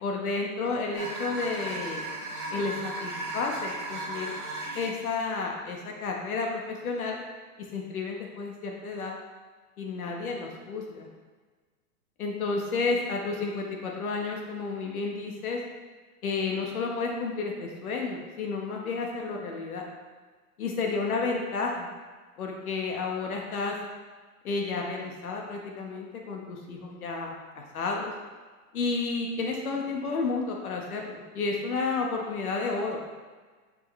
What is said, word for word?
por dentro el hecho de que le satisface cumplir esa, esa carrera profesional y se inscriben después de cierta edad y nadie los juzga. Entonces, a tus cincuenta y cuatro años, como muy bien dices, eh, no solo puedes cumplir este sueño, sino más bien hacerlo realidad. Y sería una ventaja, porque ahora estás eh, ya realizada prácticamente con tus hijos ya casados y tienes todo el tiempo del mundo para hacerlo. Y es una oportunidad de oro.